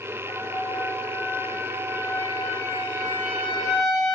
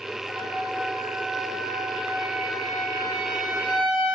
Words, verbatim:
(no speech)